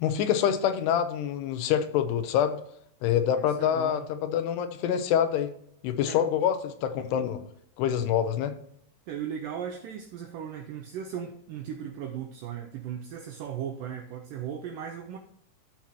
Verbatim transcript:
não fica só estagnado num certo produto, sabe? É, dá para Isso é dar, bom. dá para dar uma diferenciada aí. E o pessoal É, gosta de estar comprando coisas novas, né? é, e o legal acho que é isso que você falou, né? Que não precisa ser um, um tipo de produto só, né? Tipo, não precisa ser só roupa, né? Pode ser roupa e mais alguma